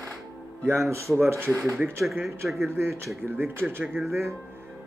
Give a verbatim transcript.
Yani sular çekildikçe çekildi, çekildikçe çekildi.